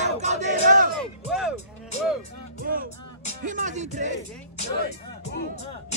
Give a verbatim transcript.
É o Caldeirão. Rimas em três, dois, um.